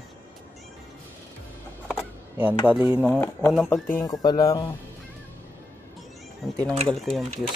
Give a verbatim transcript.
Yan, bali nung unang pagtingin ko pa lang, nung tinanggal ko yung fuse